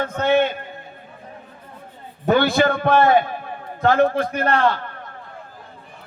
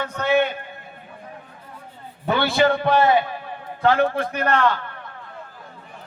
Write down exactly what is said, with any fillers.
दोनशे रुपये चालू कुस्तीला